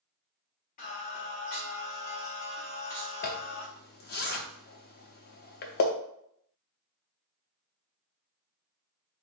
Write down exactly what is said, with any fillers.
(no speech)